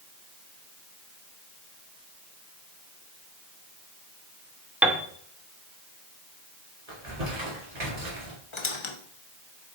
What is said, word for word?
(no speech)